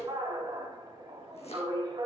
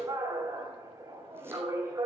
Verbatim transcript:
(no speech)